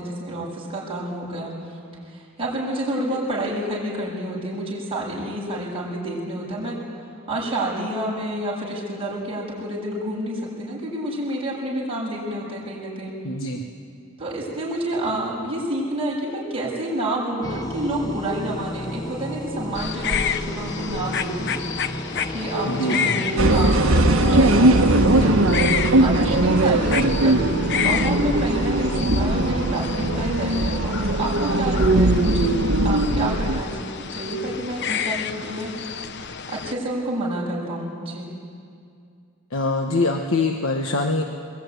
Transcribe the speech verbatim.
जैसे मेरा ऑफिस का काम हो गया या फिर मुझे थोड़ी बहुत पढ़ाई लिखाई भी करनी होती है, मुझे सारे ये सारे काम भी देखने होता है। मैं शादियाँ में या फिर रिश्तेदारों के यहाँ तो पूरे दिन घूम नहीं सकती ना, क्योंकि मुझे मेरे अपने भी काम देखने होते हैं कहीं ना कहीं। जी। तो इसलिए मुझे आ, ये सीखना है कि मैं कैसे ना बोलूँ कि लोग बुराई ना माने। एक होता है ना कि सम्मान ना अच्छे से उनको मना कर पाऊँ। जी। जी, आपकी परेशानी